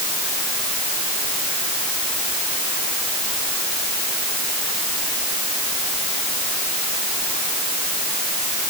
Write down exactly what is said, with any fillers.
(no speech)